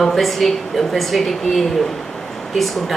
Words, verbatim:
Facility ఫెసిలిటీకి తీసుకుంటారు.